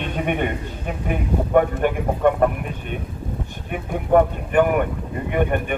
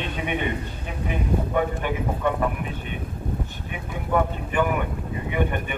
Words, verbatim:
이십일일 시진핑 국가주석이 북한 방미 시 시진핑과 김정은 육이오 전쟁